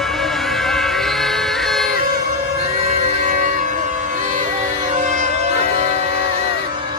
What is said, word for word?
(no speech)